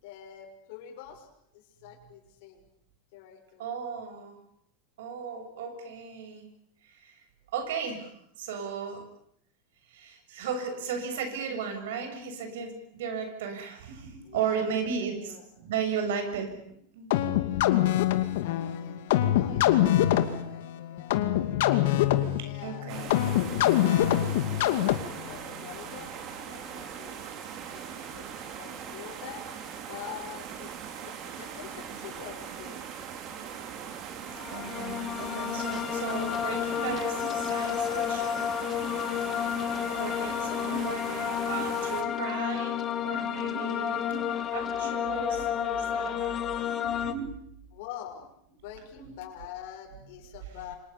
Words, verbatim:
The pluribus is exactly the same theoretically. Oh, oh, okay. Okay, so so so he's a good one, right? He's a good director. Or Yeah, he's maybe very good. it's that you liked it. No, he's a very good director. Yeah, and Okay. uh, another one that I agree with that. Um, it's it's it's fantastic everything. Okay, so everybody is satisfaction. Okay, so for Winter Bride, or maybe a choice is that. Well, Breaking Bad is about